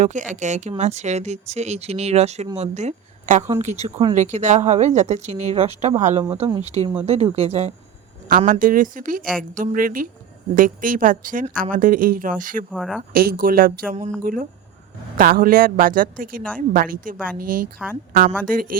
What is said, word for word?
ওকে একে একে মাছ ছেড়ে দিচ্ছে এই চিনির রসের মধ্যে। এখন কিছুক্ষণ রেখে দেওয়া হবে যাতে চিনির রসটা ভালো মতো মিষ্টির মধ্যে ঢুকে যায়। আমাদের রেসিপি একদম রেডি। দেখতেই পাচ্ছেন আমাদের এই রসে ভরা এই গোলাপ জামুনগুলো। তাহলে আর বাজার থেকে নয়, বাড়িতে বানিয়েই খান। আমাদের এই